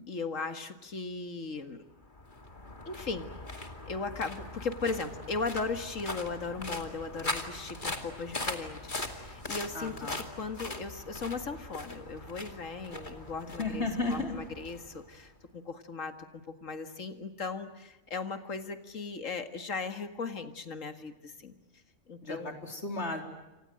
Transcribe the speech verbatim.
E eu acho que, enfim, eu acabo... Porque, por exemplo, eu adoro estilo, eu adoro moda, eu adoro me vestir com roupas diferentes. E eu sinto uhum. que quando... Eu, eu sou uma sanfona, eu, eu vou e venho, engordo, emagreço, engordo, emagreço, tô com corpo tomado, tô com um pouco mais assim. Então, é uma coisa que é, já é recorrente na minha vida, assim. Então, já tá acostumado.